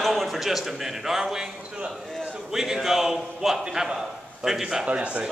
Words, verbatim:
Going for just a minute, are we? We can go, what, fifty-five. fifty-five.